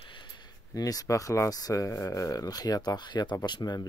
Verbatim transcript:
بالنسبه خلاص الخياطه خياطه برشمان